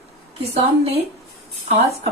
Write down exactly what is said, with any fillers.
किसान ने आज